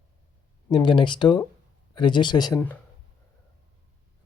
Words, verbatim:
ನಿಮಗೆ next registration